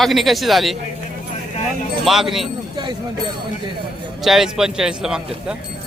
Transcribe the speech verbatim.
मागणी कशी झाली? मागणी चाळीस पंचेचाळीसला मागतात का?